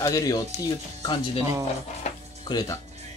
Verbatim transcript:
あげるよっていう感じでねくれた。